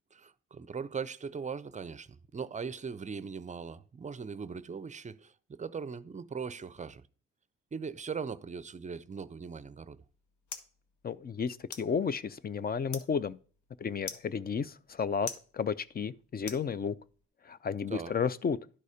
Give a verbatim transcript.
Контроль качества– это важно, конечно. Ну, а если времени мало, можно ли выбрать овощи, за которыми ну, проще ухаживать? Или все равно придется уделять много внимания огороду? Ну, есть такие овощи с минимальным уходом. Например, редис, салат, кабачки, зеленый лук. Они быстро Так, растут